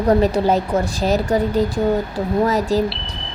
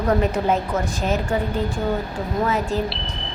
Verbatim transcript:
ગમે તો લાઈક ઓર શેર કરી દેજો. તો હું આજે